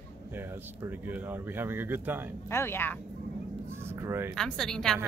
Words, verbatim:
Yeah, it's pretty good. Are we having a good time? Oh yeah. This is great. I'm sitting down.